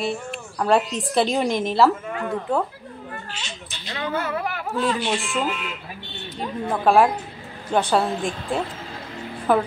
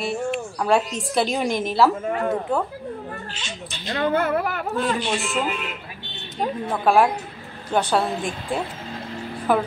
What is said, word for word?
আমরা পিস কারিও নিয়ে নিলাম দুটো, ফুলের মশরুম বিভিন্ন কালার, রসায়ন দেখতে।